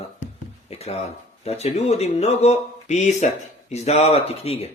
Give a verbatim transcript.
ekranu. Da će ljudi mnogo pisati, izdavati knjige.